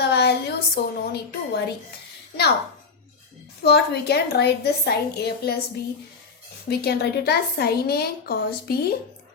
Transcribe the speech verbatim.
the value, so no need to worry. Now what we can write this sin A plus B? We can write it as sin A cos B